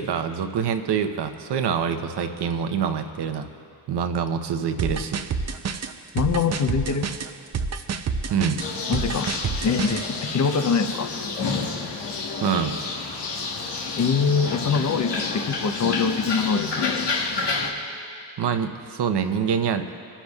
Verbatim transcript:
か続編というかそういうのは割と最近も今もやってるな。漫画も続いてるし。漫画も続いてる。うん、マジか。え、で、広岡じゃないですか。うん。えー、その能力って結構超常的な能力。まあそうね、人間には